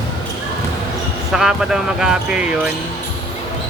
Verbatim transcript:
Saka pa daw mag-a-appear yun